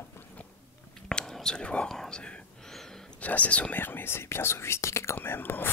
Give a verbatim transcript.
Vous allez voir, hein, c'est assez sommaire mais c'est bien sophistiqué quand même. Mon